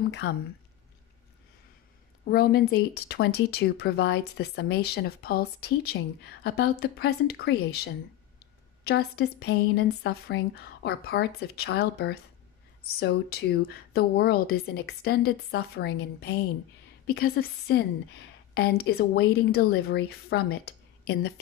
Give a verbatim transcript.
come. Romans eight twenty-two provides the summation of Paul's teaching about the present creation. Just as pain and suffering are parts of childbirth, so too the world is in extended suffering and pain because of sin and is awaiting delivery from it in the